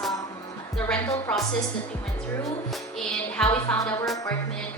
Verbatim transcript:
um, the rental process that we went through and how we found our apartment,